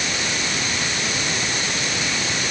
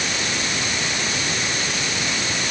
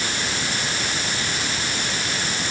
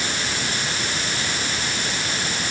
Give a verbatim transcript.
(no speech)